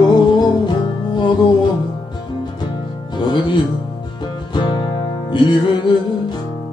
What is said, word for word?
No other woman loving you, even if